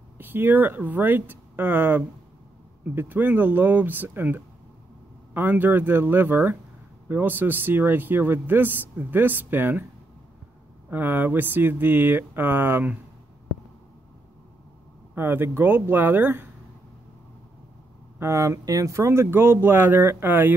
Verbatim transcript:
here, right uh, between the lobes and under the liver, we also see right here with this this pin, uh, we see the um, uh, the gallbladder, um, and from the gallbladder uh, you